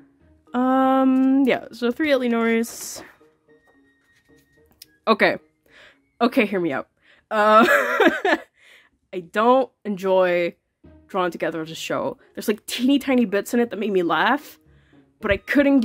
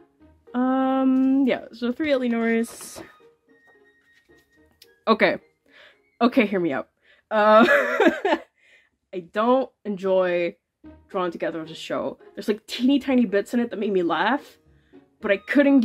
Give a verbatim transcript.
Um, yeah, so three Elinors. Okay. Okay, hear me out. Uh, I don't enjoy Drawn Together as a show. There's like teeny tiny bits in it that make me laugh, but I couldn't